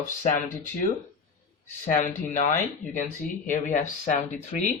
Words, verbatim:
seventy-two, seventy-nine. You can see here we have seventy-three,